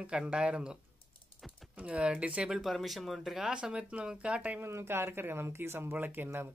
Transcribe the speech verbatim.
കണ്ടായിരുന്നു disable permission monitoring. ആ സമയത്ത് നമുക്ക് ആ ടൈമിൽ നമുക്ക് ആർക്കറിയാം നമുക്ക് ഈ സംഭവങ്ങളൊക്കെ എന്നാന്ന്.